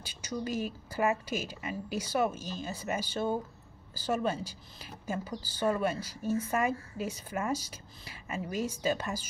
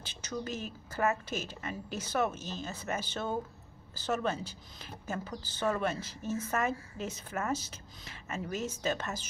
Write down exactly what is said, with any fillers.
to be collected and dissolved in a special solvent. You can put solvent inside this flask, and with the pasteurization